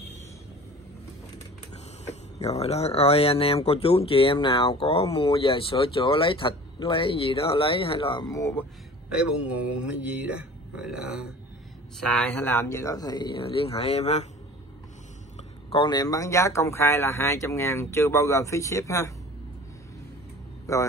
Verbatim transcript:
Rồi đó, rồi anh em cô chú anh chị em nào có mua về sửa chữa lấy thịt lấy gì đó lấy, hay là mua lấy bông nguồn hay gì đó, hay là xài hay làm gì đó thì liên hệ em ha. Con này em bán giá công khai là hai trăm ngàn chưa bao gồm phí ship ha. Rồi